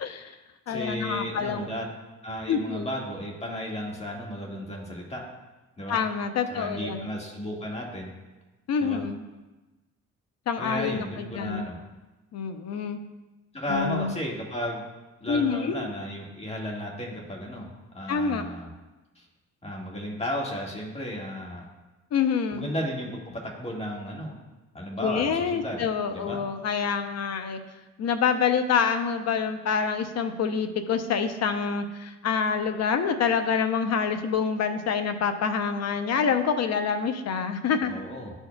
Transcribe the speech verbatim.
Kaya Si ano nakakalung dat ah, yung mga mm. bago, eh, panay lang sa ano, magagandang salita, 'di ba? Tama, Tsaka totoo hindi 'yan. pa nasusubukan natin, 'di ba? Mhm. Kaya Sang-ayon yun, ako dun ko diyan. na ano Mm. Tsaka ano Oo. kasi kapag lalong-lalo Mhm. na na yung ihalal natin kapag ano, Tama. ah, ah, magaling tao siya siyempre, ah, Mhm. maganda din yung pagpapatakbo ng ano, halimbawa sa Yes, siyudad, 'di ba? oo, kaya nga, eh. Nababalitaan mo ba yung parang isang pulitiko sa isang, ah, lugar na talaga namang halos buong bansa ay napapahanga niya, alam ko kilala mo siya. Oo.